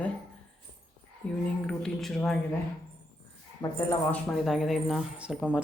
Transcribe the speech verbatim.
Evening routine ಶುರುವಾಗಿದೆ. ಬಟ್ಟೆ ಎಲ್ಲ ವಾಶ್ ಮಾಡಿದಾಗಿದೆ. ಇದನ್ನ ಸ್ವಲ್ಪ